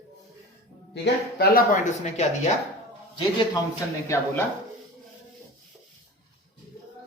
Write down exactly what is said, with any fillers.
ठीक है, पहला पॉइंट उसने क्या दिया, जे जे थॉमसन ने क्या बोला,